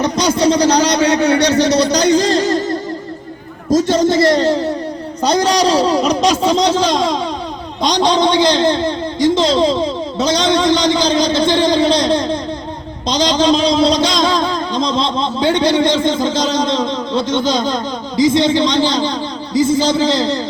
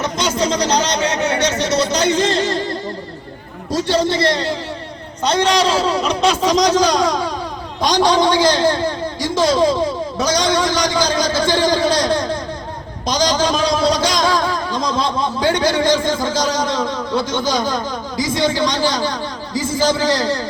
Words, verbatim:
ಪ್ರಪಂಚದ ನಾನಾ ಬೇಡಿಕೆ ಈಡೇರಿಸಲು ಒತ್ತಾಯಿಸಿ ಪೂಜ್ಯರೊಂದಿಗೆ ಸಾವಿರಾರು ಕಡಪ ಸಮಾಜದ ಬಾಂಧವರೊಂದಿಗೆ ಇಂದು ಬೆಳಗಾವಿ ಜಿಲ್ಲಾಧಿಕಾರಿಗಳ ಕಚೇರಿ ಎದುರುಗಡೆ ಪಾದಯಾತ್ರೆ ಮಾಡುವ ಮೂಲಕ ನಮ್ಮ ಬೇಡಿಕೆ ಈಡೇರಿಸಿ ಸರ್ಕಾರ ಇವತ್ತು ಡಿಸಿ ಅವರಿಗೆ ಮಾನ್ಯ ಡಿಸಿ ಸಾಹೇಬರಿಗೆ